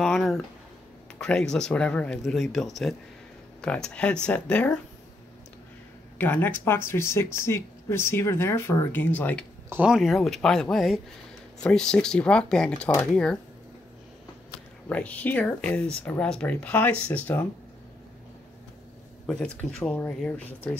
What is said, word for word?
on or Craigslist or whatever. I literally built it. Got its headset there. Got an Xbox three sixty receiver there for games like Clone Hero, which, by the way, three sixty Rock Band guitar here. Right here is a Raspberry Pi system with its controller right here, which is a three